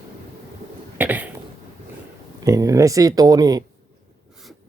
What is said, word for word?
นี่ในสี่ตัวนี่